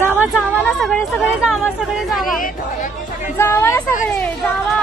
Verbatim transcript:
जावा जावा ना सगळे सगळे जावा सगळे जावा जावा ना सगळे जावा.